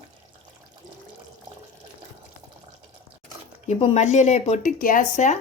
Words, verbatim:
இப்போ மல்லி இலையை போட்டு கேஸை